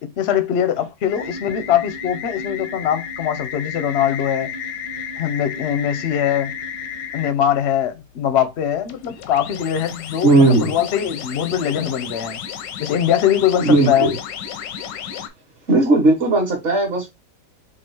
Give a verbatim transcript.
इतने सारे प्लेयर अब खेलो, इसमें भी काफी स्कोप है, इसमें भी तो अपना नाम कमा सकते हो, जैसे रोनाल्डो है, मे, मेसी है, नेमार है, मबाप्पे है, मतलब काफी प्लेयर है जो फुटबॉल से ही बहुत बड़े लेजेंड बन गए हैं। जैसे इंडिया से भी कोई बन सकता है। बिल्कुल बिल्कुल बन सकता है, बस